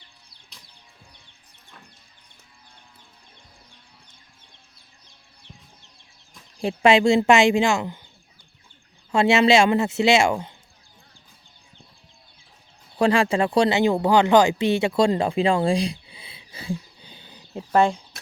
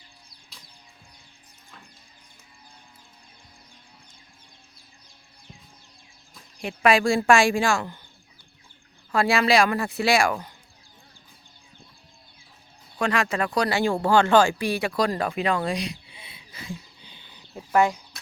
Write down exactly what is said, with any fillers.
เห็ดไปบืนไปพี่น้องหอนยามแล้วมันหักสิแล้วคนเฮาแต่ละคนอายุบ่ฮอดร้อยปีจะคนดอกพี่น้องเอ้ยเห็ดไป